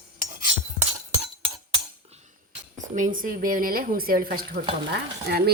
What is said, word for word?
ಮೆಣಸು ಬೇವಿನೆಲೆ ಹುಣಸೆ ಹುಳಿ ಫಸ್ಟ್ ಹುರ್ಕೊಂಬ.